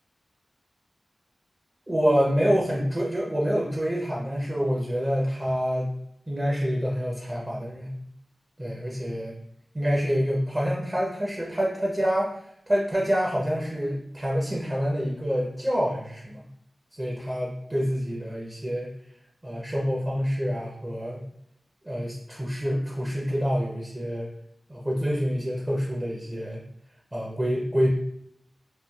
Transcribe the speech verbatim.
我没有很追，就我没有追他，但是我觉得他应该是一个很有才华的人。对，而且应该是一个，好像他他是他他家他他家好像是台湾信台湾的一个教还是什么，所以他对自己的一些呃生活方式啊和呃处事处事之道有一些呃会遵循一些特殊的一些呃规规